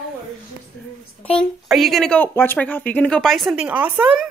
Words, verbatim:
Thank you. Are you gonna go watch my coffee? You gonna go buy something awesome?